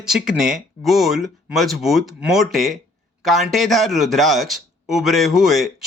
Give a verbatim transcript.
चिकने, गोल, मजबूत, मोटे, कांटेदार रुद्राक्ष, उभरे हुए